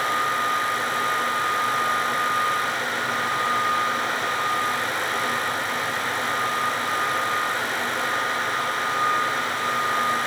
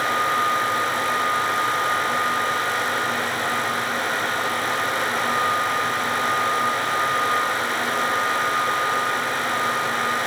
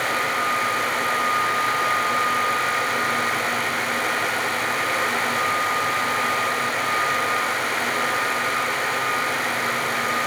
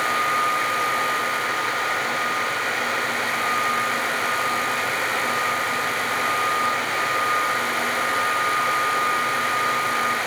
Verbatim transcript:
(no speech)